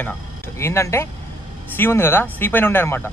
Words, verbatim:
ఏంటంటే సి ఉంది కదా, సి పైన ఉండే అనమాట.